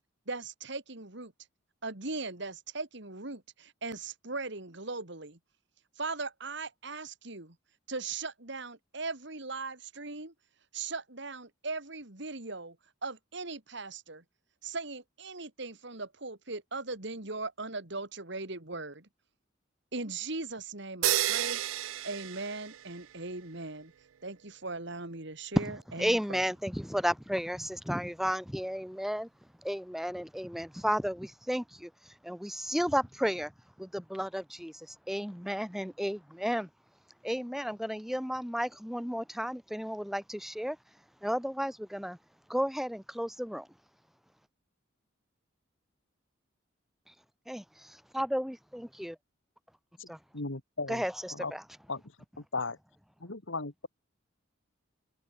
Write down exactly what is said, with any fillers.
that's taking root. Again, that's taking root and spreading globally. Father, I ask you to shut down every live stream, shut down every video of any pastor saying anything from the pulpit other than your unadulterated word. In Jesus' name I pray, amen and amen. Thank you for allowing me to share and pray. Amen. Thank you for that prayer, Sister Yvonne. Amen. Amen and amen. Father, we thank you and we seal that prayer with the blood of Jesus. Amen and amen. Amen. I'm going to yield my mic one more time if anyone would like to share. And otherwise, we're going to go ahead and close the room. Hey, Father, we thank you. So, I'm gonna go say, ahead, Sister oh, Val. oh, I'm sorry. I just want to